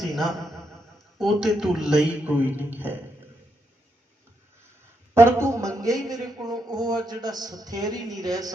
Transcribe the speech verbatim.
ਸੀ ਨਾ ਉਹ ਤੇ ਤੂੰ ਲਈ ਕੋਈ ਨਹੀਂ ਹੈ, पर तू मंगे ही मेरे को वो ਜਿਹੜਾ ਸਥਿਰ ਹੀ नहीं रह